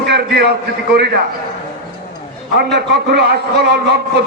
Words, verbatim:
দিয়ে রাজনীতি করি না। আমরা কখনো আস্ফলন লক্ষ্য